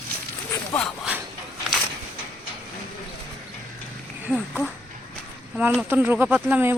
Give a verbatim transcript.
বাবা আমার মতন রোগা পাতলা মেয়ে